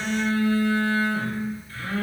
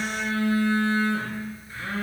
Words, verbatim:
(no speech)